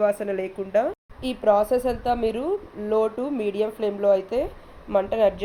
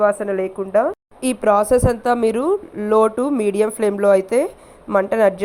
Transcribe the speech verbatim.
వాసన లేకుండా ఈ ప్రాసెస్ అంతా మీరు లో టు మీడియం ఫ్లేమ్లో అయితే మంటను అడ్జస్ట్